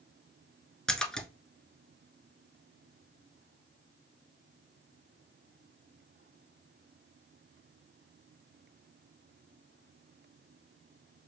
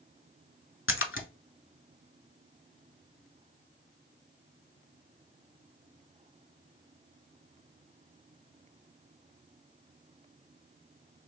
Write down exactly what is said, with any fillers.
(no speech)